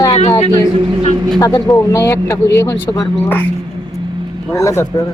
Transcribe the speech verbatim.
আগে আগে তাদের বউ নাই, একটা করে এখন সবার বউ আছে।